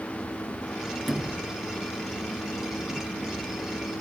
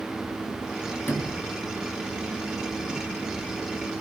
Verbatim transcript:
(no speech)